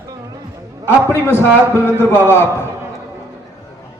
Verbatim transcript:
ਆਪਣੀ ਮਿਸਾਲ ਬਲਵਿੰਦਰ ਬਾਵਾ ਆਪ